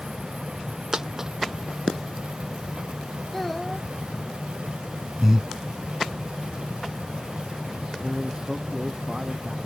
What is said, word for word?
Mm. And it's hopefully it's father time.